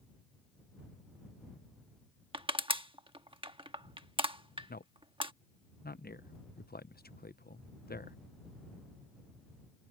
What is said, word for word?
No, not near, replied Mister Claypole. There.